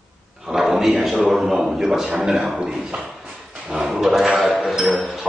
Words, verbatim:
好了，我们演示的过程中，我们就把前面的两个固定一下啊。如果大家就是